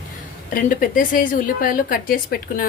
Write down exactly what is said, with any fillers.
రెండు పెద్ద సైజు ఉల్లిపాయలు కట్ చేసి పెట్టుకున్నాను.